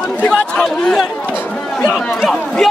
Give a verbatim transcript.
你给我操你！不要不要不要！